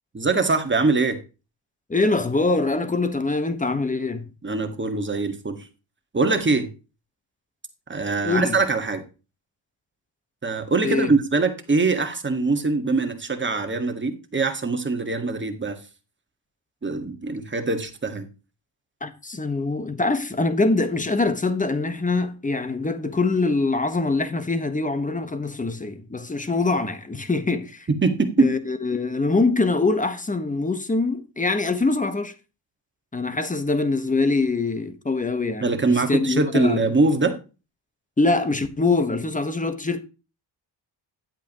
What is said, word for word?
ازيك يا صاحبي عامل ايه؟ ايه الاخبار؟ انا كله تمام، انت عامل ايه؟ انا كله زي الفل. بقول لك ايه؟ آه عايز قول. اسالك على حاجه. قول لي كده، ايه؟ بالنسبه لك ايه احسن موسم؟ بما انك تشجع ريال مدريد، ايه احسن موسم لريال مدريد بقى في يعني الحاجات اللي انت شفتها يعني؟ احسن و... انت عارف، انا بجد مش قادر اتصدق ان احنا يعني بجد كل العظمه اللي احنا فيها دي وعمرنا ما خدنا الثلاثيه، بس مش موضوعنا يعني. انا ممكن اقول احسن موسم يعني ألفين وسبعتاشر. انا حاسس ده بالنسبه لي قوي قوي، ده اللي يعني كان معاكم كريستيانو التيشيرت بقى. الموف ده؟ لا، مش الموف ألفين وتسعتاشر، هو التيشيرت